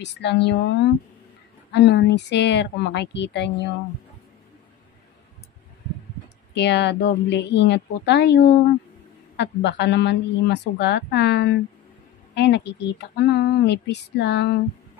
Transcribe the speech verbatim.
Is lang yung ano ni sir, kung makikita nyo. Kaya doble ingat po tayo. At baka naman i masugatan. Ay, nakikita ko na, nipis lang.